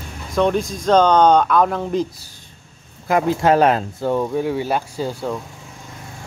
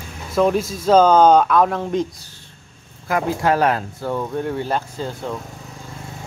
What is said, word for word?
So this is uh, Ao Nang Beach, Krabi, Thailand. So very relaxed here. So